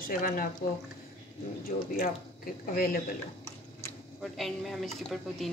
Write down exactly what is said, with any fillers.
Seven up, जो भी आपके अवेलेबल हो। और एंड में हम इसके ऊपर पुदीना